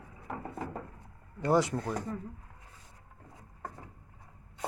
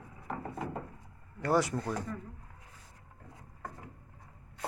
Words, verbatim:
Yavaş mı koyayım? Hı hı.